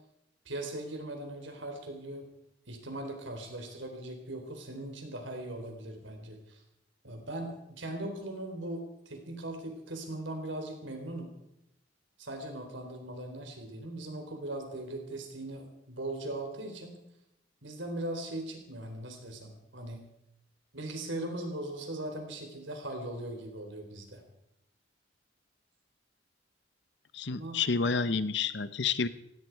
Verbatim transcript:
piyasaya girmeden önce her türlü ihtimalle karşılaştırabilecek bir okul senin için daha iyi olabilir bence. Ben kendi okulumun bu teknik altyapı kısmından birazcık memnunum. Sadece notlandırmalarından şey değilim. Bizim okul biraz devlet desteğini bolca aldığı için bizden biraz şey çıkmıyor, hani nasıl desem, hani bilgisayarımız bozulsa zaten bir şekilde halloluyor gibi oluyor bizde. Sizin Ama şey bayağı iyiymiş ya. Keşke